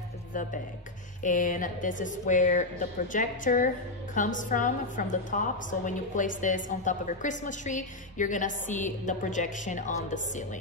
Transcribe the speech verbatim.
the back. And this is where the projector comes from, from the top. So when you place this on top of your Christmas tree, you're gonna see the projection on the ceiling.